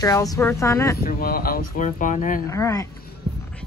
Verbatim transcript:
Mister Ellsworth on it? Mister Well Ellsworth on it. All right.